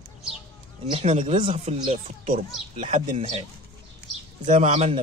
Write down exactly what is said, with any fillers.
ان احنا نغرزها في في التربه لحد النهايه زي ما عملنا